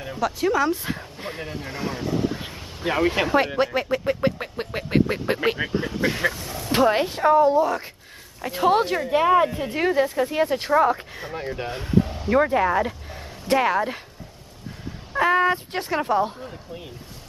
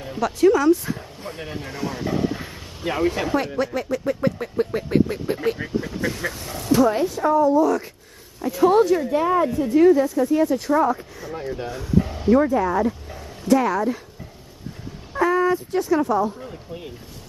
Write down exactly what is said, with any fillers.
Got two mums. Put that in there, don't worry. Yeah, we can't put wait, it wait, wait, wait, wait, wait, wait, wait, wait, wait, wait, wait. Push. Oh, look. I told your dad to do this because he has a truck. I'm not your dad. Your dad. Dad. Ah, uh, it's just gonna fall. It's really clean.